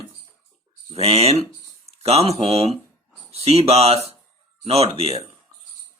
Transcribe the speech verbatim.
When come home, see boss not there.